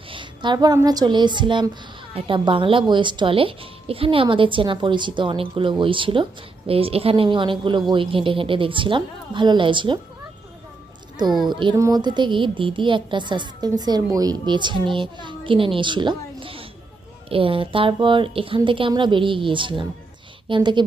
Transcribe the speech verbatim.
তারপর আমরা চলে এসেছিলাম একটা বাংলা বইয়ের স্টলে। এখানে আমাদের চেনা পরিচিত অনেকগুলো বই ছিল। বেশ এখানে আমি অনেকগুলো বই ঘেঁটে ঘেঁটে দেখছিলাম, ভালো লাগছিল। তো এর মধ্যে থেকেই দিদি একটা সাসপেন্সের বই বেছে নিয়ে কিনে নিয়েছিল। তারপর এখান থেকে আমরা বেরিয়ে গিয়েছিলাম। এখান থেকে